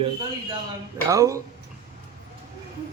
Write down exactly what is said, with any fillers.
આવું